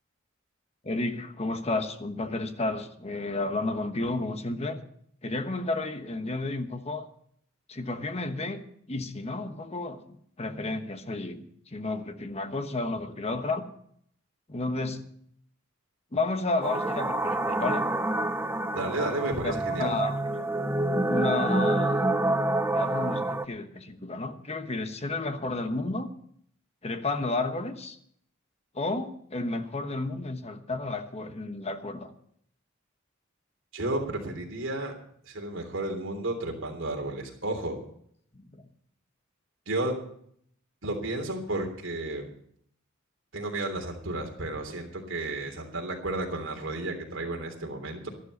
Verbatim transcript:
Eric, ¿cómo estás? Un placer estar eh, hablando contigo, como siempre. Quería comentar hoy, el día de hoy, un poco situaciones de y si no, un poco preferencias. Oye, si uno prefiere una cosa, uno prefiere otra. Entonces, vamos a, vamos a ir a preferencias, ¿vale? Dale, dale, me parece genial. Una, una, una especie de tesitura, ¿no? ¿Qué prefieres, ser el mejor del mundo trepando árboles o el mejor del mundo en saltar a la, cue- en la cuerda? Yo preferiría ser el mejor del mundo trepando árboles. Ojo, yo lo pienso porque tengo miedo a las alturas, pero siento que saltar la cuerda con la rodilla que traigo en este momento